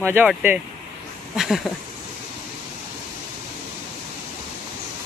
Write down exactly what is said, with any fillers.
मजा वाटते.